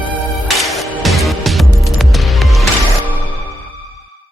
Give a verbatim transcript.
(no speech)